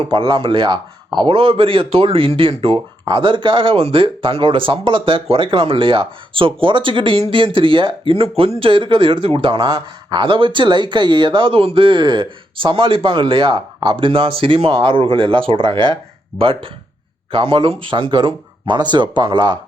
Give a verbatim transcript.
பண்ணலாம் இல்லையா? அவ்வளோ பெரிய தோல்வி இந்தியன் டூ, அதற்காக வந்து தங்களோட சம்பளத்தை குறைக்கலாம் இல்லையா? ஸோ குறைச்சிக்கிட்டு இந்தியன் த்ரீயை இன்னும் கொஞ்சம் இருக்கிறத எடுத்து கொடுத்தாங்கன்னா அதை வச்சு லைக்கா ஏதாவது வந்து சமாளிப்பாங்க இல்லையா அப்படின்னு தான் சினிமா ஆர்வலர்கள் எல்லாம் சொல்கிறாங்க. பட் கமலும் சங்கரும் மனசு வைப்பாங்களா?